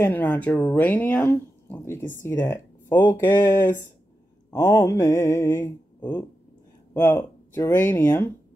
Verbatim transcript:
And around geranium. I hope you can see that. Focus on me. Ooh. Well, geranium.